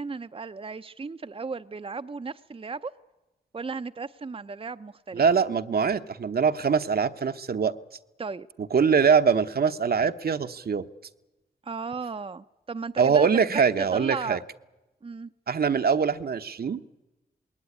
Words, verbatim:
احنا هنبقى العشرين في الأول بيلعبوا نفس اللعبة ولا هنتقسم على لعب مختلفة؟ لا لا مجموعات، احنا بنلعب خمس ألعاب في نفس الوقت، طيب وكل لعبة من الخمس ألعاب فيها تصفيات. اه طب ما انت أو كده هقول لك حاجة هقول لك تطلع حاجة مم. احنا من الأول احنا عشرين